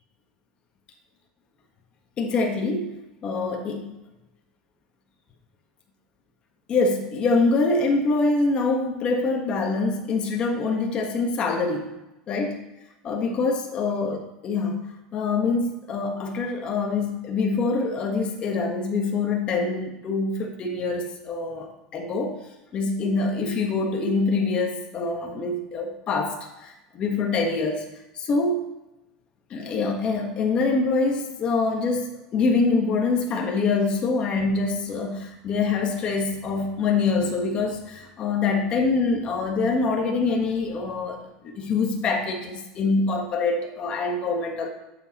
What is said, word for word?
Exactly. Uh, Yes, younger employees now prefer balance instead of only chasing salary, right? Uh, because uh, yeah, uh, means uh, after uh, means before uh, this era means before ten to fifteen years uh, ago means in the if you go to in previous uh, means uh, past before ten years, so yeah, uh, younger employees uh, just giving importance family also, and just uh, they have stress of money also, because uh, that time uh, they are not getting any uh, huge packages in corporate uh, and governmental.